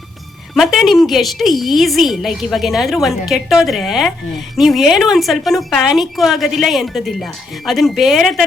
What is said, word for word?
ಮತ್ತೆ ನಿಮ್ಗೆ ಎಷ್ಟು ಈಸಿ, ಲೈಕ್ ಇವಾಗ ಏನಾದ್ರೂ ಒಂದ್ ಕೆಟ್ಟೋದ್ರೆ ನೀವ್ ಏನು ಒಂದ್ ಸ್ವಲ್ಪನೂ ಪ್ಯಾನಿಕ್ ಆಗೋದಿಲ್ಲ, ಎಂತದಿಲ್ಲ. ಅದನ್ನ ಬೇರೆ ತರ